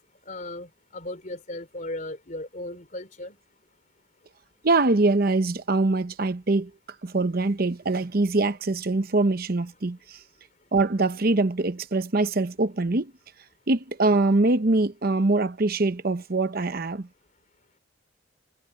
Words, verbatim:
uh, about yourself or uh, your own culture? Yeah, I realized how much I take for granted, like easy access to information of the or the freedom to express myself openly. It uh, made me uh, more appreciate of what I have.